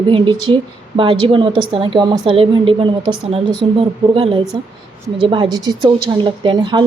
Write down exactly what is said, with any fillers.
भेंडीची भाजी बनवत असताना किंवा मसाले भेंडी बनवत असताना लसूण भरपूर घालायचा, म्हणजे भाजीची चव छान लागते. आणि हा